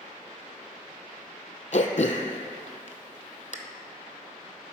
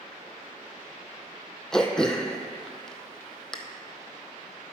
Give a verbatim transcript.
(no speech)